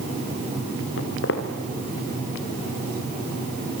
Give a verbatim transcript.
(no speech)